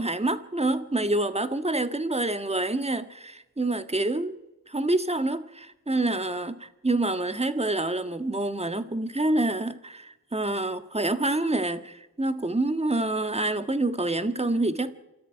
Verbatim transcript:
hại mắt nữa, mà dù là bả cũng có đeo kính bơi đàng hoàng nha, nhưng mà, kiểu, hông biết sao nữa, nên là nhưng mà mình thấy bơi lội là một môn mà nó cũng khá là, ờ, khỏe khoắn nè, nó cũng, ơ ai mà có nhu cầu giảm cân thì chắc